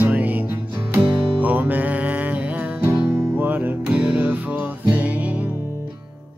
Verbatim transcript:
swings. Oh man, what a beautiful thing.